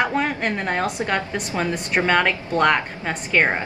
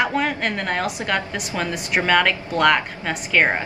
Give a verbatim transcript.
that one, and then I also got this one, this Dramatic Black mascara.